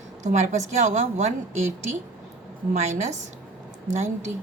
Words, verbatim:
तो हमारे पास क्या होगा वन एटी माइनस नाइन्टी।